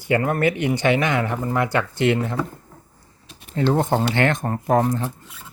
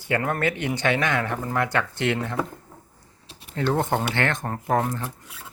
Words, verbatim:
เขียนว่า Made in China นะครับมันมาจากจีนนะครับไม่รู้ว่าของแท้ของปลอมนะครับ